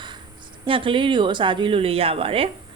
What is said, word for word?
ငှက်ကလေးတွေကိုအစာကျွေးလို့လေးရပါတယ်